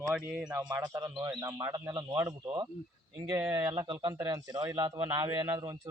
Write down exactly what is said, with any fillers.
ನೋಡಿ ನಾವ್ ಮಾಡತರ ನಾವ್ ಮಾಡೋದ್ನೆಲ್ಲ ನೋಡ್ಬಿಟ್ಟು ಹಿಂಗೆ ಎಲ್ಲ ಕಲ್ಕೊಂತಾರೆ ಅಂತೀರೋ ಇಲ್ಲ ಅಥವಾ ನಾವೇನಾದ್ರೂ ಒಂಚೂರು